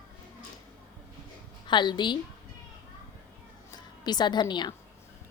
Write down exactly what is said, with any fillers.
हल्दी, पिसा धनिया,